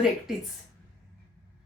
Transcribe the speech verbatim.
एकटीच.